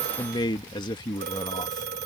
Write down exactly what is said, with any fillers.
and made as if he would run off.